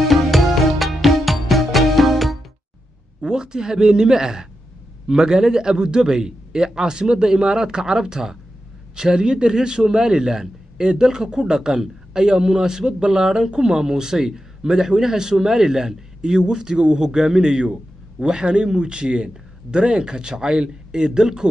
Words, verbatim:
waqti habeenimo ah magaalada Abu Dhabi ee caasimadda Imaaraadka Carabta jaaliyadda reer Somaliland ee dalka ku dhaqan ayaa munaasabad ballaaran ku maamuusay madaxweynaha Somaliland iyo wafdiga uu hogaaminayo waxaanay muujiyeen dareenka jacayl ee dalka